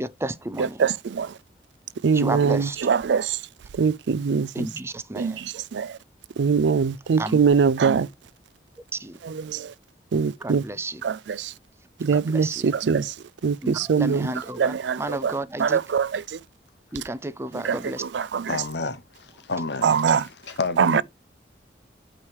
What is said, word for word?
your testimony. Your testimony. You are blessed. You are blessed. Thank you, Jesus. In Jesus' name. In Jesus' name. Amen. Thank Amen. You, man of God. Thank God you. Bless you. God bless you. God, God bless you, you too. Bless you. Thank you so Let much. Me hand over. Let me hand man of God, I man of God, I did. You can take over. God bless you. Amen. Amen. Amen. Amen.